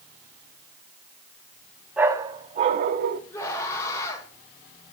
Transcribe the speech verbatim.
(no speech)